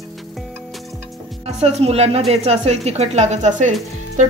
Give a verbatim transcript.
असंच मुलांना द्यायचं असेल, तिखट लागत असेल तर